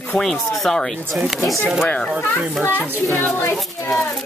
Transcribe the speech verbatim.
Queens, sorry. Where?